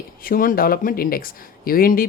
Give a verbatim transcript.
human development index UNDP